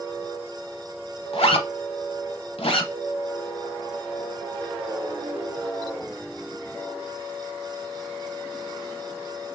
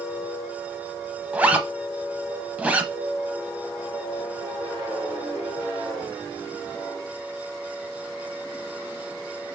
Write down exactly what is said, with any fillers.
(no speech)